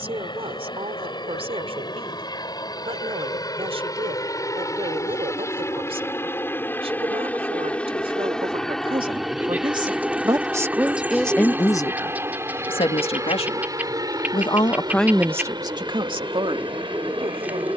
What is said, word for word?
Sarah was all that Corsair should be, but knowing, as she did, that very little of the Corsair, she could not afford to throw over her cousin for his sake. "But Squint is an easier," said Mister Gushing, with all a Prime Minister's jocose authority.